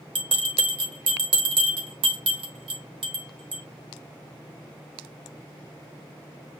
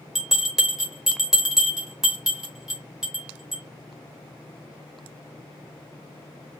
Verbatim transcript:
(no speech)